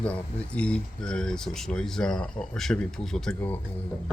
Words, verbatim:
No i cóż, no i za osiem i pół złotego